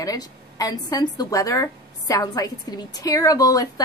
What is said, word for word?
And since the weather sounds like it's going to be terrible with